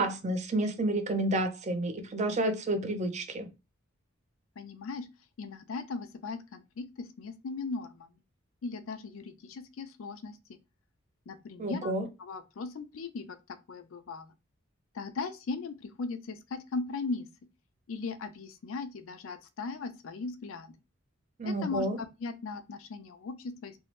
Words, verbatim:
с местными рекомендациями и продолжают свои привычки. Понимаешь, иногда это вызывает конфликты с местными нормами или даже юридические сложности. Например, Ого. по вопросам прививок такое бывало. Тогда семьям приходится искать компромиссы или объяснять и даже отстаивать свои взгляды. Это может Ого. повлиять на отношение общества и